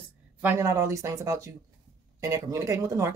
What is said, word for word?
finding out all these things about you, and they're communicating with the North.